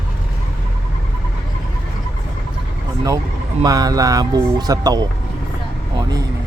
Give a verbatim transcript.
นกมาลาบูสโตกอ๋อนี่นี่